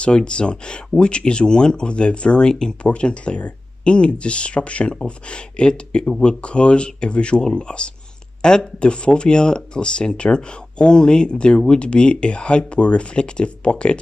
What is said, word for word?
zone, which is one of the very important layer. Any disruption of it, it will cause a visual loss. At the fovea center only, there would be a hyporeflective pocket